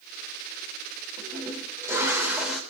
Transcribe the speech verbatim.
(no speech)